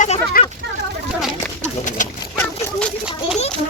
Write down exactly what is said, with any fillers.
Ready?